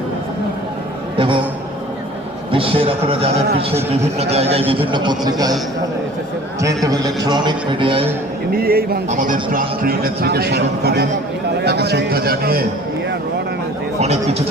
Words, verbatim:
এবং বিশ্বের আপনারা জানেন বিশ্বের বিভিন্ন জায়গায় বিভিন্ন পত্রিকায় প্রিন্ট এবং ইলেকট্রনিক মিডিয়ায় আমাদের প্রাণপ্রিয় নেত্রীকে স্মরণ করে তাকে শ্রদ্ধা জানিয়ে অনেক কিছু